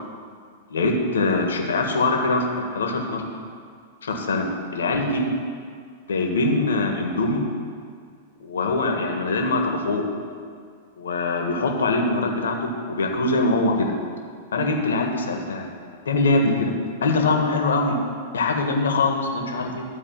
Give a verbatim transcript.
لقيت آه، ش عيال صغيّرة كده مثلًا حداشر، اتناشر سَنة، العيال دي جايبين آه، إندومي وهو يعني من غير ما يطبخوه، وبيحطّوا عليه البهارات بتاعته وبياكلوه زي ما هو كده. فأنا جِبت العيال دي سألتها: "بتعمل ليه يا ابني كده؟" قال لي: "ده طعمه حلو أوي، دي حاجة جميلة خالص." ده مش عارف إيه.